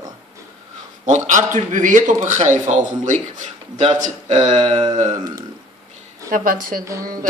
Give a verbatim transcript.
Want Arthur beweert op een gegeven ogenblik dat... Uh, dat wat ze doen...